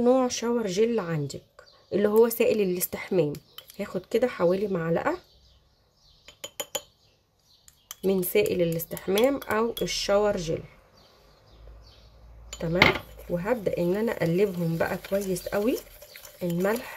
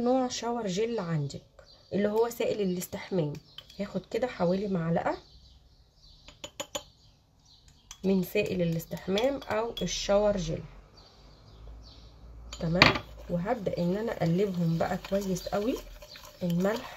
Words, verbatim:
نوع شاور جل عندك اللي هو سائل الاستحمام. هاخد كده حوالي معلقه من سائل الاستحمام او الشاور جل، تمام. وهبدا ان انا اقلبهم بقى كويس قوي. الملح